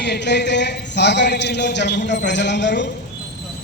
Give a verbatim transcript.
ఎట్లయితే సహకరించిందో జమ్మికుంట ప్రజలందరూ